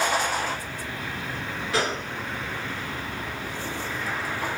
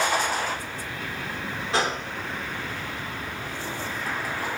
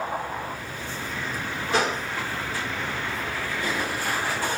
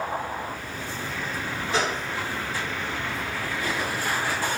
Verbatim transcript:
(no speech)